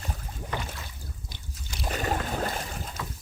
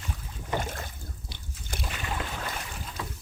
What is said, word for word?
(no speech)